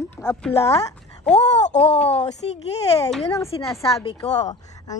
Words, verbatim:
Apla? Oo, oh, oh, sige. Yun ang sinasabi ko. Ang